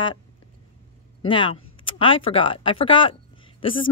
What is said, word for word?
Now, I forgot. I forgot. This is